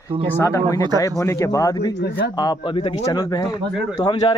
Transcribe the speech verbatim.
ये सात आठ महीने गायब होने के बाद भी आप अभी तक इस चैनल पे हैं, तो हम जा रहे हैं